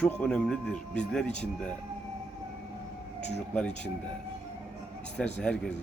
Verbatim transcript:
çok önemlidir bizler için de, çocuklar için de, isterse herkes